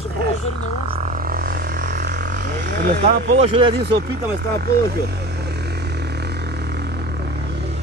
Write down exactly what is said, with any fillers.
Me estaba položio, le dije, sopita, me estaba položio.